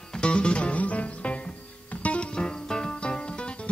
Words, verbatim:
(no speech)